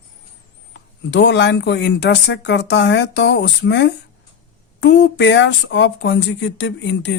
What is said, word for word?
दो लाइन को इंटरसेक्ट करता है तो उसमें two pairs of consecutive integer